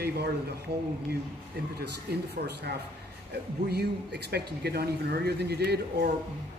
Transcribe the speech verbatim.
gave Ireland a whole new impetus in the first half. Uh, were you expecting to get on even earlier than you did, or